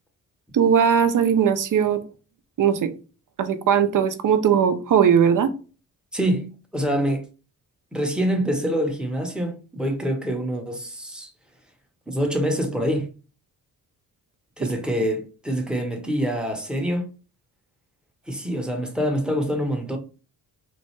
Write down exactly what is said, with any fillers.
Tú vas al gimnasio, no sé, ¿hace cuánto? Es como tu ho- hobby, ¿verdad? Sí, o sea, me recién empecé lo del gimnasio, voy creo que unos, unos ocho meses por ahí, desde que, desde que me metí ya a serio. Y sí, o sea, me está, me está gustando un montón.